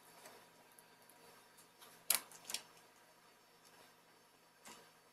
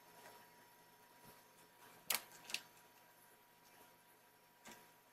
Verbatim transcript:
(no speech)